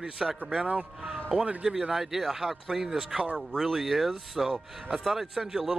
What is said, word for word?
Sacramento. I wanted to give you an idea how clean this car really is, so I thought I'd send you a little